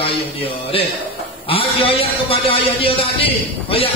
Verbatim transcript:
ayah dia deh. Ah, dia ayat kepada ayah dia tadi. Ayat